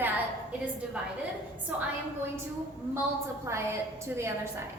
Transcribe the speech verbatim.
that it is divided, so I am going to multiply it to the other side.